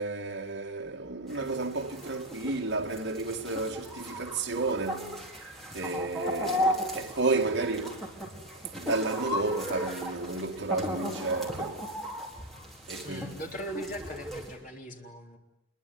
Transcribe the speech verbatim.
una cosa un po' più tranquilla, prendermi questa certificazione e, e poi magari dall'anno dopo fare un, un dottorato di ricerca. Il dottorato di ricerca dentro il giornalismo.